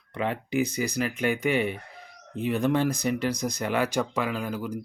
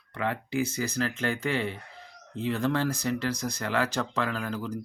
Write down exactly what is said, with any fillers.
practice చేసినట్లయితే ఈ విధమైన సెంటెన్సెస్ ఎలా చెప్పాలనే దాని గురించి